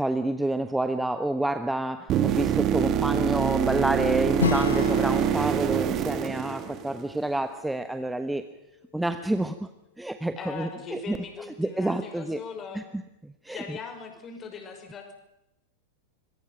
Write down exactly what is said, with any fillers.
Il litigio viene fuori da oh guarda ho visto il tuo compagno ballare in mutande sopra un tavolo insieme a quattordici ragazze, allora lì un attimo ecco Eh, dici fermi tutti un esatto attimo sì. solo, chiariamo il punto della situazione.